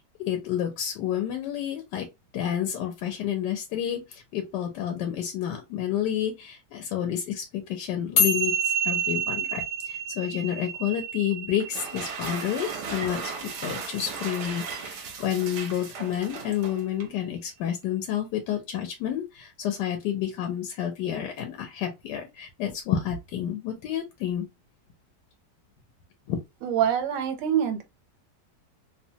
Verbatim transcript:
It looks womanly, like dance or fashion industry. People tell them it's not manly, so this expectation limits everyone, right? So gender equality breaks this boundary and lets people choose freely. When both men and women can express themselves without judgment, society becomes healthier and happier. That's what I think. What do you think? Well, I think it